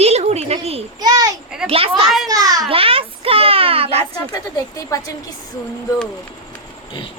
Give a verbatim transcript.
তিলগুড়ি নাকি glass cup glass cup glass কাপটা তো দেখতেই পাচ্ছেন কি সুন্দর।